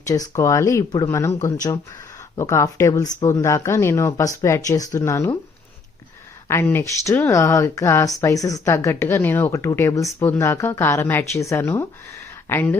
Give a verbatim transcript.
చేసుకోవాలి. ఇప్పుడు మనం కొంచెం ఒక హాఫ్ టేబుల్ స్పూన్ దాకా నేను పసుపు యాడ్ చేస్తున్నాను. అండ్ నెక్స్ట్ స్పైసెస్ తగ్గట్టుగా నేను ఒక టూ టేబుల్ స్పూన్ దాకా కారం యాడ్ చేశాను. అండ్